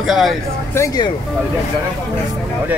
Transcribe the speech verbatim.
Guys, thank you.